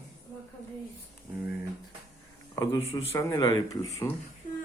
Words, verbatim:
Bakabiliriz. Evet. Adasu sen neler yapıyorsun?